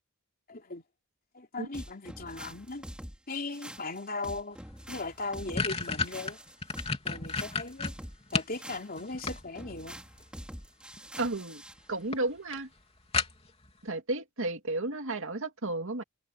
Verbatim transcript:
Tao thấy bạn này trò lạnh á, cái bạn tao với lại tao dễ bị bệnh ghê á, rồi mày có thấy thời tiết nó ảnh hưởng đến sức khỏe nhiều hông? Ừ, cũng đúng ha. Thời tiết thì, kiểu, nó thay đổi thất thường á mày.